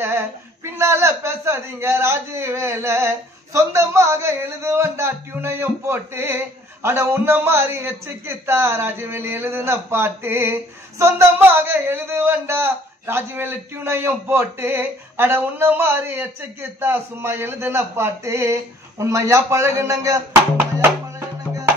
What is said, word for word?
பின்னால பேசாதீங்க ராஜு வேலை சொந்தமாக எழுதுவண்டா டியூனையும் போட்டு அட உன்ன மாதிரி எச்சுக்கித்தா ராஜுவேலு எழுதுன பாட்டு சொந்தமாக எழுதுவண்டா ராஜுவேலு டியூனையும் போட்டு அட உன்ன மாதிரி எச்சுக்கித்தா சும்மா எழுதுன பாட்டு உண்மையா பழகுனங்க உண்மையா